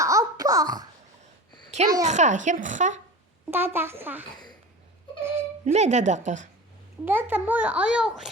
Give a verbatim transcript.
أبا كم خا كم خا دادقة ما دادقة دادقة مو أيوك